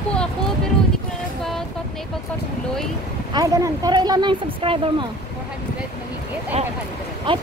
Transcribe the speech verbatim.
po ako, pero hindi ko na napag-thought na ipagpatuloy. Ah, ganun. Pero ilan na yung subscriber mo? four hundred mahigit. Ay, five hundred.